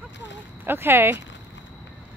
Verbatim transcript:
Okay. Okay.